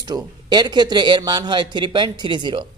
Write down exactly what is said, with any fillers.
Two, এর ক্ষেত্রে এর মান হয় থ্রি পয়েন্ট থ্রি জিরো।